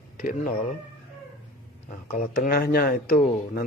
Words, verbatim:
di nol. Nah, kalau tengahnya itu nanti